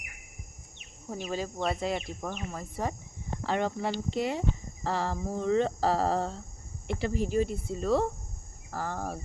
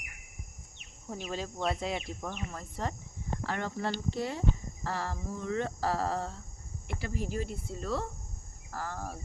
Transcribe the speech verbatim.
শুনিবলৈ পোৱা যায় ৰাতিপুৱাৰ সময়ছোৱাত। আৰু আপোনালোকে মোৰ এটা ভিডিঅ' দিছিলোঁ